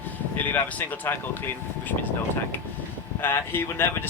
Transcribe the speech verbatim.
He'll either have a single tank or clean, which means no tank. Uh, he will never